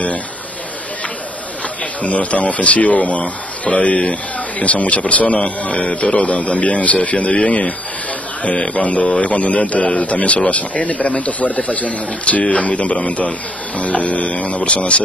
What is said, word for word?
Eh, no es tan ofensivo como por ahí piensan muchas personas, eh, pero también se defiende bien y eh, cuando es contundente también se lo hace. ¿Es un temperamento fuerte, Falcioni? Sí, es muy temperamental. Eh, una persona